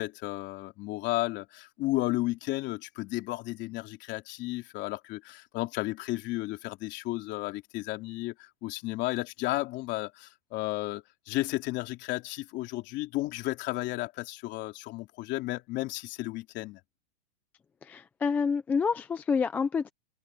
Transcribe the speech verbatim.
être, heu, morale ou, heu, le week-end, heu, tu peux déborder d'énergie créative, heu, alors que, par exemple, tu avais prévu, heu, de faire des choses, heu, avec tes amis, au cinéma et là tu dis: «Ah bon bah, heu, j'ai cette énergie créative aujourd'hui, donc je vais travailler à la place sur, heu, sur mon projet, mê même si c'est le week-end». Hem, non, je pense qu'il y a un peu de